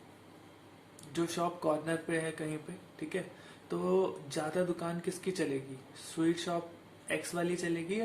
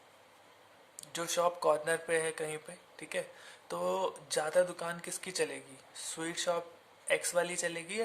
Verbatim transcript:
जो shop corner पे है कहीं पे, ठीक है, तो ज़्यादा दुकान किसकी चलेगी, स्वीट शॉप एक्स वाली चलेगी